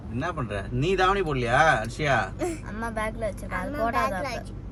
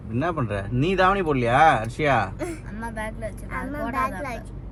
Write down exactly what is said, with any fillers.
என்ன பண்ற? நீ தாவணி போடலையா அர்ஷியா? அம்மா பேக்ல வச்சிருக்கா. அம்மா பேக்ல வச்சு